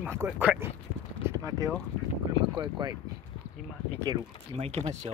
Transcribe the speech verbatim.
今これこれ待てよ、車怖い怖い。今行ける、今行けますよ。